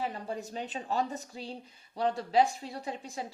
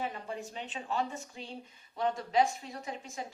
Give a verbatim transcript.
number is mentioned on the screen. One of the best physiotherapy centers